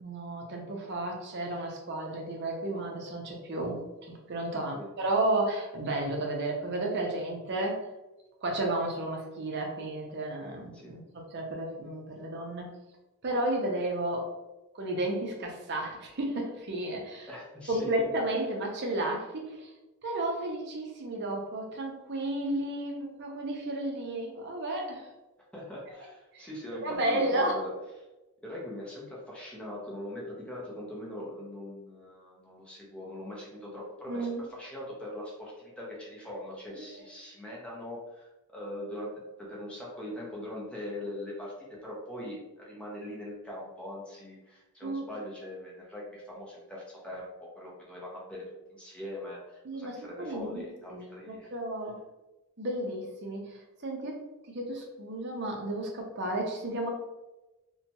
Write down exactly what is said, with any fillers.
No, tempo fa c'era una squadra di rugby, ma adesso non c'è più, c'è un po' più lontano. Però è bello da vedere. Poi vedo che la gente, qua c'avevamo solo maschile, quindi niente, Sì. nessuna opzione per le, mm, per le donne. Però li vedevo con i denti scassati alla fine, Sì. completamente macellati, però felicissimi dopo, tranquilli, proprio come dei fiorellini. Vabbè, Sì, sì, no, era infatti bello. il, il rugby mi ha sempre affascinato, non l'ho mai praticato, tantomeno non, eh, non lo seguo, non l'ho mai seguito troppo, però mi ha sempre Mm. affascinato per la sportività che c'è di fondo, cioè si, si menano eh, durante- per per un sacco di tempo durante le, le partite, però poi rimane lì nel campo, anzi, se non Mm. sbaglio, c'è nel rugby è famoso il terzo tempo, quello poi dove vanno a bere tutti insieme, Sì, cosa ma che sono sarebbe folle in bellissimi, altri... proprio bellissimi. Senti, io ti chiedo scusa, ma devo scappare. Ci sentiamo.